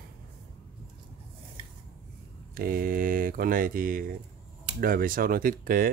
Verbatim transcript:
Thì con này thì đời về sau nó thiết kế